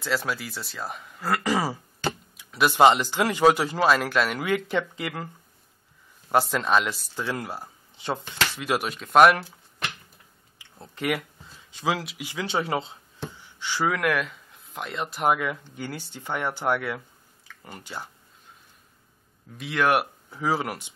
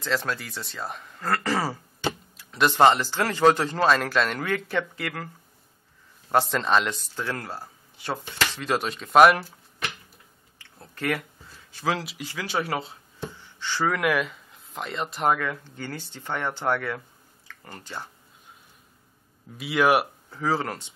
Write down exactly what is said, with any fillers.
Erstmal dieses Jahr. Das war alles drin. Ich wollte euch nur einen kleinen Recap geben, was denn alles drin war. Ich hoffe, das Video hat euch gefallen. Okay. Ich wünsche ich wünsch euch noch schöne Feiertage. Genießt die Feiertage. Und ja, wir hören uns.